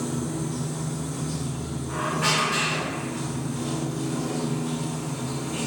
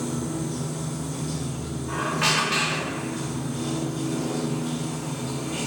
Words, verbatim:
(no speech)